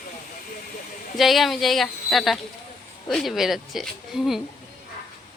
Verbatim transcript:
জায়গা আমি জায়গা টাটা। ওই যে বেরোচ্ছে।